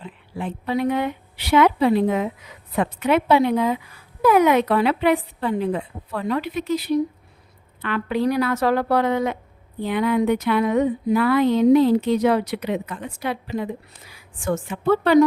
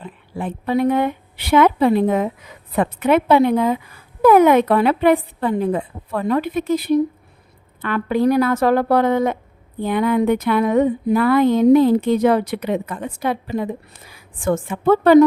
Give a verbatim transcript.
Like பண்ணுங்கள், share பண்ணுங்கள், subscribe பண்ணுங்கள், பெல் ஐக்கானை ப்ரெஸ் பண்ணுங்கள் ஃபார் நோட்டிஃபிகேஷன் அப்படின்னு நான் சொல்ல போகிறதில்ல. ஏன்னா இந்த சேனல் நான் என்ன என்கேஜாக வச்சுக்கிறதுக்காக ஸ்டார்ட் பண்ணது. ஸோ சப்போர்ட் பண்ண